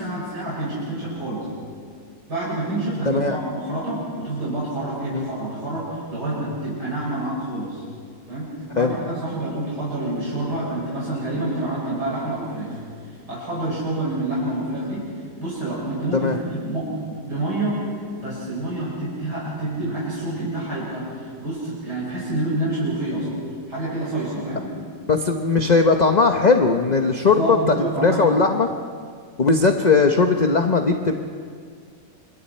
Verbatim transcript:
ساعه ساعه ما كانش بتنشف خالص. بعد ما تنشف هتبقى مفرطه وتفضل بقى تخرج فيها تخرج تخرج لغايه ما تبقى ناعمه معاك خالص. فاهم؟ بعد كده صاحبي هتقوم تحضر الشوربه. انت مثلا غالبا في عندك بقى لحمه او فراخ. هتحضر الشوربه من اللحمه والفراخ دي. بص لو انت تمام بميه بس الميه هتديها هتدي معاك السمك بتاعها يبقى بص يعني تحس ان ده مش ملوخيه اصلا حاجه كده صيصه يعني. بس مش هيبقى طعمها حلو ان الشوربه بتاعت الفراخ او اللحمه وبالذات في شوربه اللحمه دي بتبقى